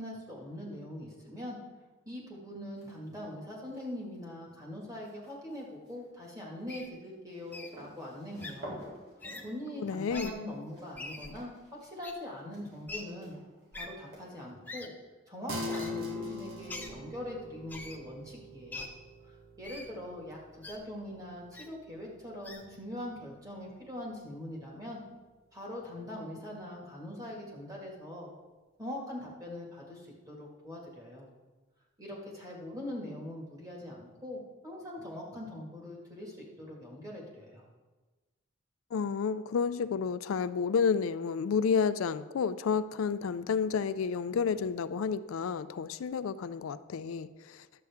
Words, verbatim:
할 수 없는 내용이 있으면 이 부분은 담당 의사 선생님이나 간호사에게 확인해보고 다시 안내해 드릴게요 라고 안내해요. 본인이 담당하는 업무가 아니거나 확실하지 않은 정보는 바로 답하지 않고 정확히 아는 의료진에게 연결해 드리는 게 원칙이에요. 예를 들어 약 부작용이나 치료 계획처럼 중요한 결정이 필요한 질문이라면 바로 담당 의사나 간호사에게 전달해서 정확한 답변을 받을 수 있도록 도와드려요. 이렇게 잘 모르는 내용은 무리하지 않고 항상 정확한 정보를 드릴 수 있도록 연결해드려요. 어, 그런 식으로 잘 모르는 내용은 무리하지 않고 정확한 담당자에게 연결해 준다고 하니까 더 신뢰가 가는 것 같아.